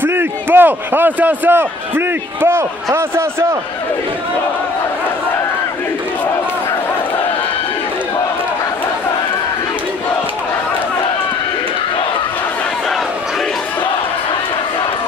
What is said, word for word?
Flic, bon, assassin, flic, bon, assassin.